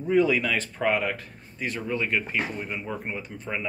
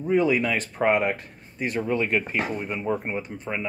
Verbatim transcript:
Really nice product. These are really good people. We've been working with them for a